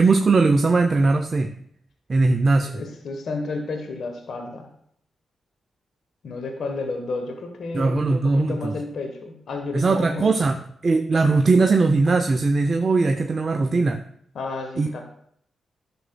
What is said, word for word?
¿Qué músculo le gusta más entrenar a usted en el gimnasio? Esto está entre el pecho y la espalda. No sé cuál de los dos. Yo creo Yo hago que un los dos poquito más el juntos. pecho. Ah, yo Esa otra también. cosa, eh, las rutinas en los gimnasios, en ese hobby hay que tener una rutina. Ah, sí, Y claro.